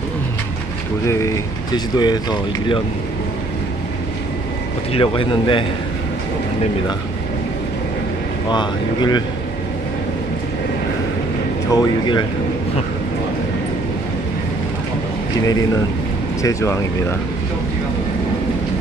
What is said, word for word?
도저히 제주도에서 일 년 버티려고 했는데 안됩니다. 와, 육 일 겨우 육 일 비 내리는 제주항입니다.